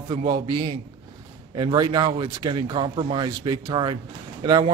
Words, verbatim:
and well-being. And right now it's getting compromised big time. And I want